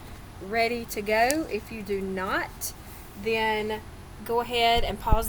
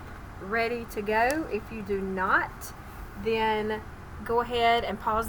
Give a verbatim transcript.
ready to go. If you do not, then go ahead and pause